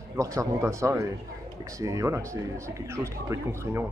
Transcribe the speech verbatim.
voir que ça remonte à ça et, et que c'est voilà, c'est quelque chose qui peut être contraignant.